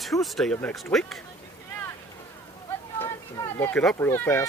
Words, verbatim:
Tuesday of next week. Look it up real fast.